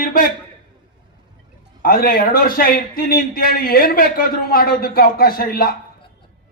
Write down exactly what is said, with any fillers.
ಇರ್ಬೇಕು. ಆದ್ರೆ ಎರಡು ವರ್ಷ ಇರ್ತೀನಿ ಅಂತೇಳಿ ಏನ್ ಬೇಕಾದ್ರೂ ಮಾಡೋದಕ್ಕೆ ಅವಕಾಶ ಇಲ್ಲ.